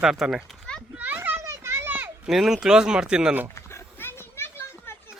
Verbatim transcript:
ಮಾತಾಡ್ತಾನೆ. ನಿನ್ನ ಕ್ಲೋಸ್ ಮಾಡ್ತೀನಿ ನಾನು.